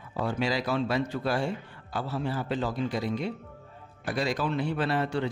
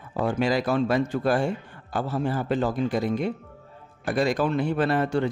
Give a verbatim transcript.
और मेरा अकाउंट बन चुका है। अब हम यहाँ पे लॉगिन करेंगे। अगर अकाउंट नहीं बना है तो